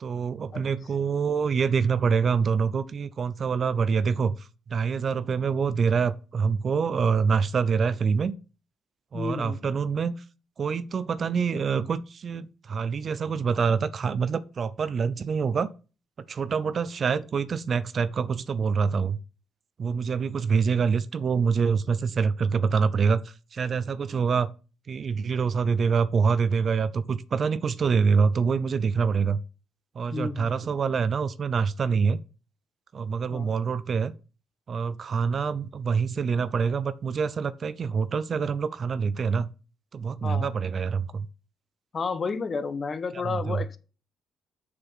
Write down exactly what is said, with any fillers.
तो अपने को ये देखना पड़ेगा हम दोनों को कि कौन सा वाला बढ़िया। देखो, ढाई हजार रुपये में वो दे रहा है हमको, अ, नाश्ता दे रहा है फ्री में। और हम्म। आफ्टरनून में कोई तो पता नहीं, अ, कुछ थाली जैसा कुछ बता रहा था, खा मतलब प्रॉपर लंच नहीं होगा, पर छोटा मोटा शायद कोई तो स्नैक्स टाइप का कुछ तो बोल रहा था वो। वो मुझे अभी कुछ भेजेगा लिस्ट, वो मुझे उसमें से सेलेक्ट करके बताना पड़ेगा। शायद ऐसा कुछ होगा कि इडली डोसा दे देगा, पोहा दे देगा, या तो कुछ पता नहीं, कुछ तो दे देगा, तो वही मुझे देखना पड़ेगा। और जो हम्म। अट्ठारह सौ वाला है ना, उसमें नाश्ता नहीं है, और मगर वो हाँ। मॉल रोड पे है। और खाना वहीं से लेना पड़ेगा, बट मुझे ऐसा लगता है कि होटल से अगर हम लोग खाना लेते हैं ना, तो बहुत महंगा हाँ। पड़ेगा यार हमको। हाँ वही मैं कह रहा हूँ, महंगा क्या थोड़ा बोलते वो। हो?